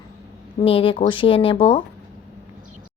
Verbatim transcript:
নেড়ে কষিয়ে নেব।